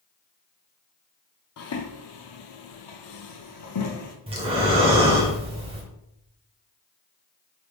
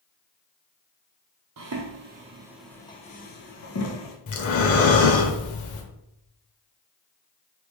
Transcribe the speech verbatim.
(no speech)